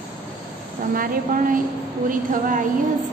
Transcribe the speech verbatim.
તમારે પણ પૂરી થવા આવી હશે।